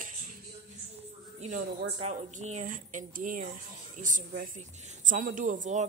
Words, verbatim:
you know, to work out again and then eat some breakfast. So I'm gonna do a vlog